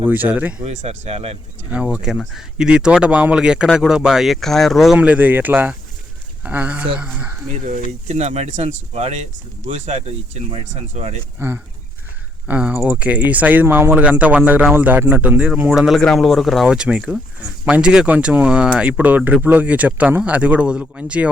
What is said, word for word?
ఊహించదురి sir చాలా ఓకేనా. ఇది తోట మామూలుగా ఎక్కడ కూడా బాగా కాయ రోగం లేదు ఎట్లా మీరు ఇచ్చిన మెడిసిన్స్ వాడే భూసార్ ఇచ్చిన మెడిసిన్స్ వాడే ఓకే. ఈ సైజు మామూలుగా అంతా వంద గ్రాములు దాటినట్టుంది, మూడు వందల గ్రాముల వరకు రావచ్చు మీకు. మంచిగా కొంచెం ఇప్పుడు డ్రిప్లోకి చెప్తాను, అది కూడా వదులుకో మంచి